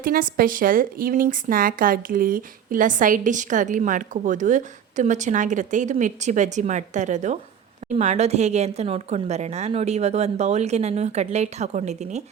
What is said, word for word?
ಇವತ್ತಿನ special evening snack ಆಗಲಿ ಇಲ್ಲ ಸೈಡ್ ಡಿಶ್ಗಾಗಲಿ ಮಾಡ್ಕೋಬೋದು. ತುಂಬ ಚೆನ್ನಾಗಿರುತ್ತೆ. ಇದು ಮಿರ್ಚಿ ಬಜ್ಜಿ ಮಾಡ್ತಾ ಇರೋದು. ಮಾಡೋದು ಹೇಗೆ ಅಂತ ನೋಡ್ಕೊಂಡು ಬರೋಣ. ನೋಡಿ, ಇವಾಗ ಒಂದು ಬೌಲ್ಗೆ ನಾನು ಕಡಲೆ ಹಿಟ್ಟು ಹಾಕ್ಕೊಂಡಿದ್ದೀನಿ.